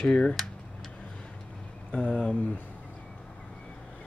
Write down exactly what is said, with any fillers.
here. Um,